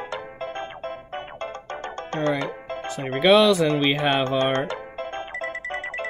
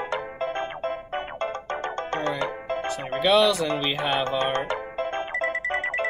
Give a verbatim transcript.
Alright, so here we go, and we have our